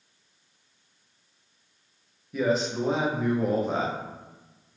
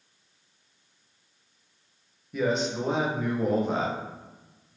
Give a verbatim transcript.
Yes, the lad knew all that.